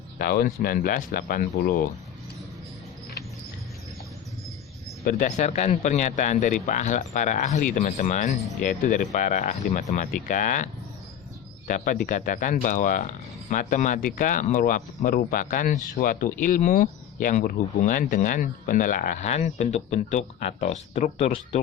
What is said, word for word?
tahun seribu sembilan ratus delapan puluh. Berdasarkan pernyataan dari para ahli teman-teman, yaitu dari para ahli matematika, dapat dikatakan bahwa matematika merupakan suatu ilmu yang berhubungan dengan penelaahan bentuk-bentuk atau struktur-struktur